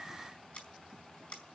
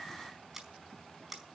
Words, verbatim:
(no speech)